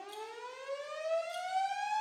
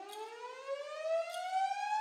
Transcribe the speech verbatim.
(no speech)